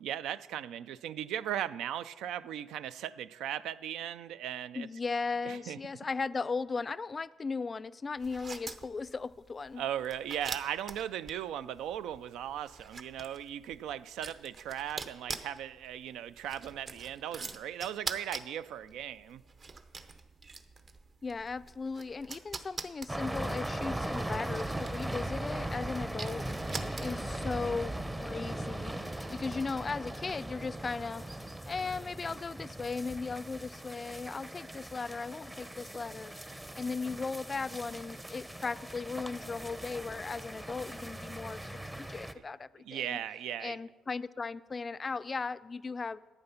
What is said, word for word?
Yeah, that's kind of interesting. Did you ever have Mousetrap where you kinda set the trap at the end and it's Yes, yes, I had the old one. I don't like the new one. It's not nearly as cool as the old one. Oh, really? Yeah, I don't know the new one, but the old one was awesome, you know? You could, like, set up the trap and, like, have it, uh, you know, trap them at the end. That was great. That was a great idea for a game. Yeah, absolutely, and even something as simple as Chutes and Ladders to revisit it as an adult is so crazy. Because, you know, as a kid, you're just kinda, "Eh, maybe I'll go this way, maybe I'll go this way. I'll take this ladder, I won't take this ladder." And then you roll a bad one, and it practically ruins your whole day, where as an adult, you can be more strategic about everything Yeah, yeah. and kinda try and plan it out. Yeah, you do have